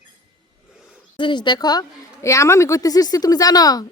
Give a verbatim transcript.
জিনিস দেখো এই আমামি করতেছিস তুমি জানো